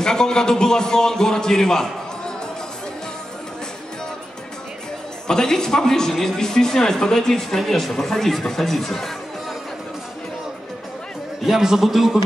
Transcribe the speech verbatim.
В каком году был основан город Ереван? Подойдите поближе, не, не стесняйтесь, подойдите, конечно, подходите, подходите. Я бы за бутылку